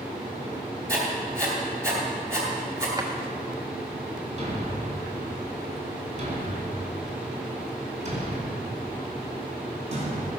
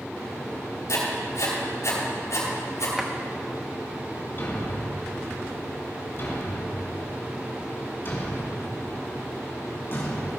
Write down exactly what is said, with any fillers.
(no speech)